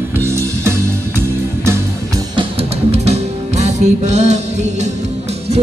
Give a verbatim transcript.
Happy birthday